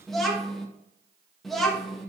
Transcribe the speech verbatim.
Yes. Yes.